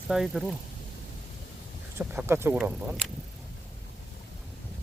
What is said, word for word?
사이드로 저 바깥쪽으로 한번